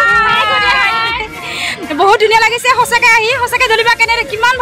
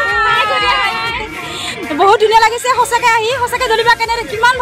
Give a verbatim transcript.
বহুত ধুনীয়া লাগিছে সঁচাকৈ আহি সঁচাকৈ ধৰিবা কেনে কিমান